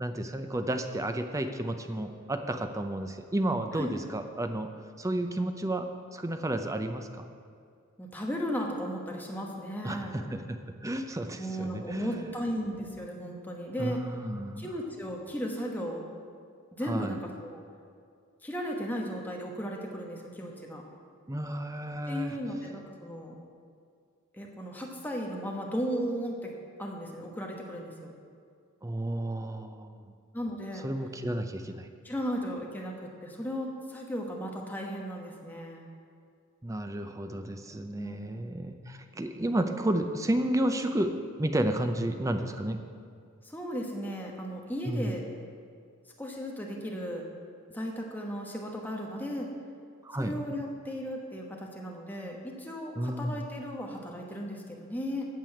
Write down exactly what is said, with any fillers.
なんていうんすかね、こう出してあげたい気持ちもあったかと思うんですけど、今はどはい。うですか？あの、そういう気持ちは少なからずありますか？もう食べるなとか思ったりしますね。そうですもうなんかよね。重たいんですよね、ほんとに。うーで、キん。ムチを切る作業、全部なんかはい。その、切られてない状態で送られてくるんですよ、キムチが。うっていへえ。うので、なんかその、え、この白菜のままドーンってあるんですね、送られてくるんですよ。おお。なので、それも切らなきゃいけない。切らないといけなくって、それを作業がまた大変なんですね。なるほどですうん。ね。け今これ専業主婦みたいな感じなんですかね？そうですね。あの、家でうん。少しずつできる在宅の仕事があるので、そはい。れをやっているっていう形なので、一応うーん。働いてるは働いてるんですけどね。